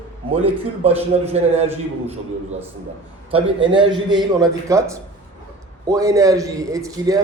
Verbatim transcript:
molekül başına düşen enerjiyi bulmuş oluyoruz aslında. Tabii enerji değil, ona dikkat. O enerjiyi etkileyen